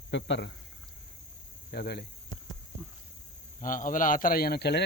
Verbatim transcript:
pepper ಯಾವ್ದು ಹೇಳಿ ಹಾಂ ಅವೆಲ್ಲ ಆ ಥರ ಏನೋ ಕೇಳಿದ್ರೆ